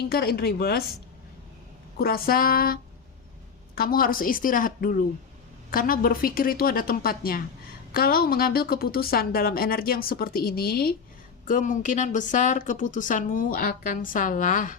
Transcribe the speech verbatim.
finger in reverse, kurasa kamu harus istirahat dulu. Karena berpikir itu ada tempatnya. Kalau mengambil keputusan dalam energi yang seperti ini, kemungkinan besar keputusanmu akan salah.